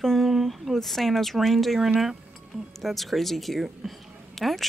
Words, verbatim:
Boom, with Santa's reindeer in it. That's crazy cute. Actually.